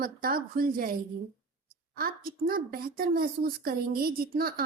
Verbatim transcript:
गुणवत्ता घुल जाएगी। आप इतना बेहतर महसूस करेंगे जितना